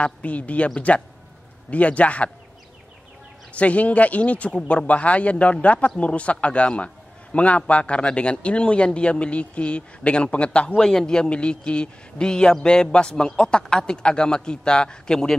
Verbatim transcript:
tapi dia bejat, dia jahat. Sehingga ini cukup berbahaya dan dapat merusak agama. Mengapa? Karena dengan ilmu yang dia miliki, dengan pengetahuan yang dia miliki, dia bebas mengotak-atik agama kita, kemudian